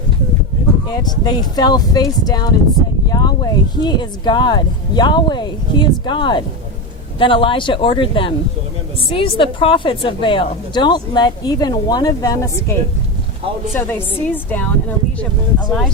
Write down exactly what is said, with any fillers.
It, they fell face down and said, Yahweh, He is God. Yahweh, He is God. Then Elijah ordered them, seize the prophets of Baal. Don't let even one of them escape. So they seized down, and Elijah, Elijah